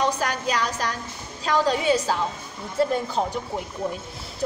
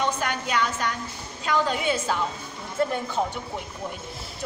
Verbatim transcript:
挑三压三，挑的越少，你这边口就鬼鬼。